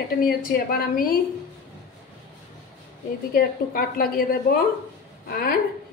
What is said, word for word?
কেটে নিয়েছি। এবার আমি এইদিকে একটু কাট লাগিয়ে দেব আর